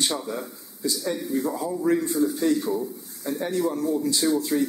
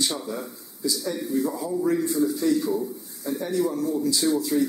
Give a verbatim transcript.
each other, because we've got a whole room full of people, and anyone more than two or three